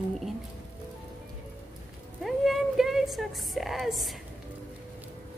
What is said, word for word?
Ayan guys, success!